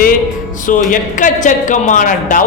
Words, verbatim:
so எக்கச்சக்கமான